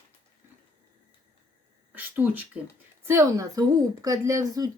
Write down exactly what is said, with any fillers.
штучки. Це у нас губка для взуття.